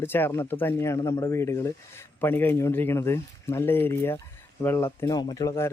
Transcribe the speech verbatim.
ചേർന്നിട്ട് തന്നെയാണ് നമ്മുടെ വീടുകൾ പണി കഴിഞ്ഞുകൊണ്ടിരിക്കുന്നത്. നല്ല ഏരിയ, വെള്ളത്തിനോ മറ്റുള്ള കാര്യ